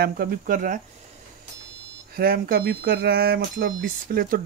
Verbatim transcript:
RAM का beep कर रहा है, रैम का बीप कर रहा है, मतलब डिस्प्ले तो